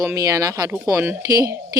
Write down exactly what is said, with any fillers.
ตัวเมียนะคะทุกคนที่ที่